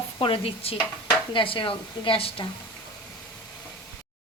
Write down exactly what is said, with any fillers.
Of করে দিচ্ছি গ্যাসের গ্যাসটা।